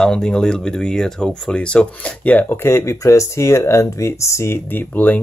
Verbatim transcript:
sounding a little bit weird, hopefully. So yeah, okay, we pressed here and we see the blink